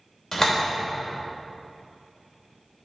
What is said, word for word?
(no speech)